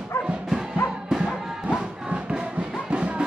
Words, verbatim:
(no speech)